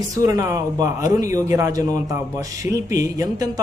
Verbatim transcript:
ಮೈಸೂರಿನ ಒಬ್ಬ ಅರುಣ್ ಯೋಗಿರಾಜ್ ಅನ್ನುವಂಥ ಒಬ್ಬ ಶಿಲ್ಪಿ ಎಂತೆಂಥ